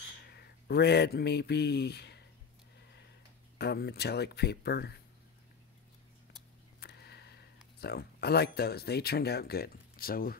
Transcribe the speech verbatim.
red, maybe uh, metallic paper. So I like those. They turned out good. So